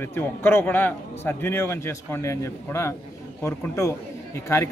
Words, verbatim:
ప్రతి ఒక్కరూ కూడా సద్వినియోగం చేసుకోండి అని చెప్పి కూడా కోరుకుంటూ ఈ కార్యక్రమం